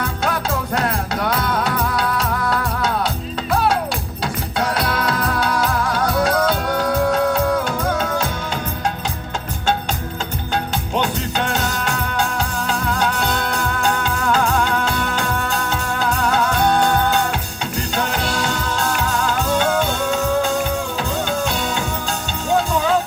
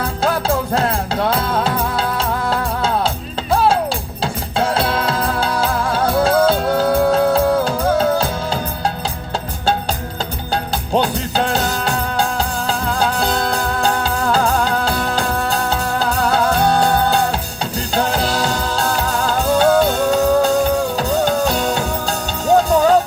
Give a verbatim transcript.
(no speech)